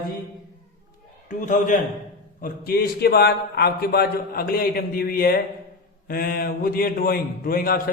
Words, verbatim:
जी two thousand और cash के बाद आपके पास जो अगली आइटम दी हुई है वो दी है ड्राइंग ड्राइंग आप